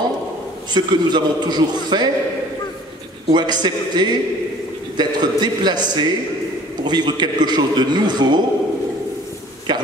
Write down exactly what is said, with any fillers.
ce que nous avons toujours fait ou accepté d'être déplacés pour vivre quelque chose de nouveau